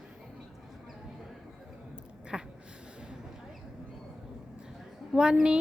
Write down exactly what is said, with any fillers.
ค่ะวันนี้